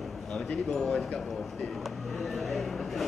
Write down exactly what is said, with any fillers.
Ha, macam ni bawa cakap bawa.